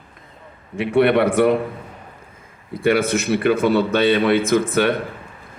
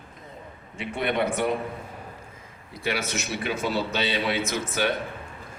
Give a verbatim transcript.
Dziękuję bardzo. I teraz już mikrofon oddaję mojej córce.